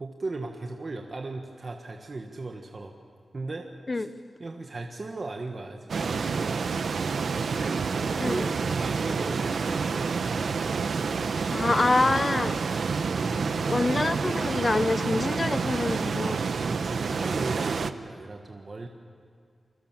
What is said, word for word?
곡들을 막 계속 올려. 다른 기타 잘 치는 유튜버들처럼. 근데 응. 이거 그렇게 잘 치는 건 아닌 거야 지금. 아, 아 완전한 성공기가 아니라 점진적인 성공기고. 얘가 좀 멀,